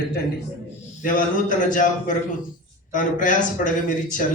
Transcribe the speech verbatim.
పెట్టండి దేవా. నూతన జాబ్ కొరకు తాను ప్రయాసపడగా మీరు ఇచ్చారు.